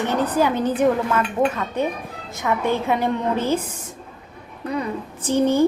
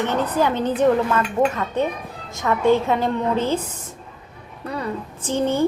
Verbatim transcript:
ভেঙে নিছি আমি নিজে হলো মাখবো হাতে, সাথে এখানে মরিচ, হুম চিনি,